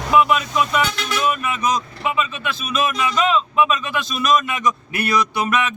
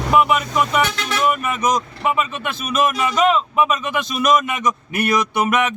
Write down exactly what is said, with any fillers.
বাবার কথা শুনো না গো, বাবার কথা শুনো না গো, বাবার কথা শুনো না গো, নিও তোমরা